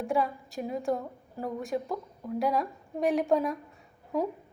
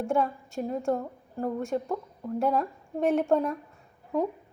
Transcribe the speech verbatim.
రుద్ర చిన్నుతో నువ్వు చెప్పు ఉండనా వెళ్ళిపోనా?